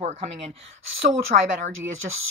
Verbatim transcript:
support coming in. Soul Tribe energy is just